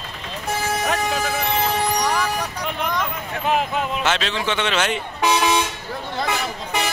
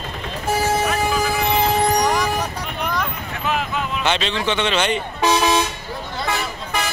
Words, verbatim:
ভাই বেগুন কত করে ভাই?